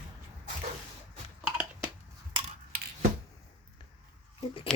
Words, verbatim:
Okay.